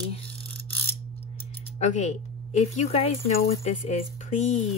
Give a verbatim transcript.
Okay, if you guys know what this is, please